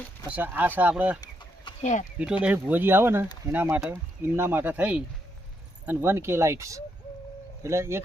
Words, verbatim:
પછી આ છે આપણે પીટો દહીં ભોજી આવે ને એના માટે એમના માટે થઈ અને વન કે લાઇટ્સ એટલે એક